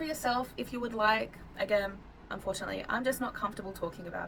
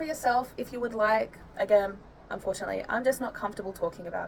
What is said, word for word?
for yourself if you would like. Again, unfortunately, I'm just not comfortable talking about it.